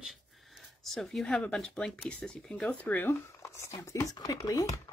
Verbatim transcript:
So if you have a bunch of blank pieces, you can go through, stamp these quickly.